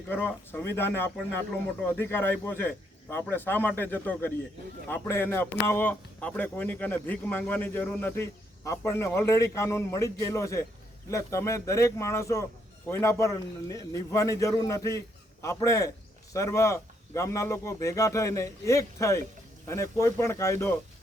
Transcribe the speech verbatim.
કરો સંવિધાને આપણને આટલો મોટો અધિકાર આપ્યો છે તો આપણે શા માટે જતો કરીએ? આપણે એને અપનાવો. આપણે કોઈની કને ભીખ માંગવાની જરૂર નથી. આપણને ઓલરેડી કાનૂન મળી જ ગયેલો છે. એટલે તમે દરેક માણસો કોઈના પર નીભવાની જરૂર નથી. આપણે સર્વ ગામના લોકો ભેગા થઈને એક થઈ અને કોઈ પણ કાયદો